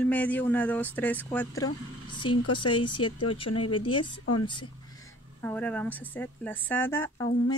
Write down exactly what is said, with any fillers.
medio, uno, dos, tres, cuatro, cinco, seis, siete, ocho, nueve, diez, once. Ahora vamos a hacer lazada a un medio.